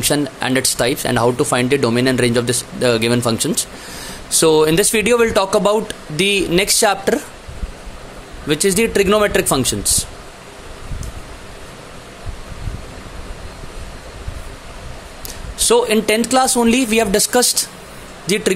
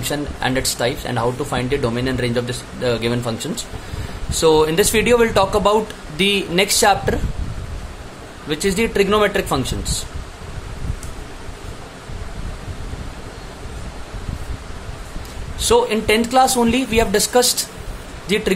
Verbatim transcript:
and its types and how to find the domain and range of this uh, given functions. So in this video we'll talk about the next chapter, which is the trigonometric functions. So in tenth class only we have discussed the